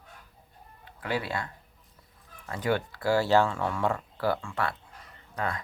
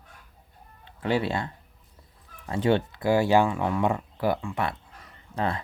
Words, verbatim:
Clear ya. Lanjut ke yang nomor keempat. Nah,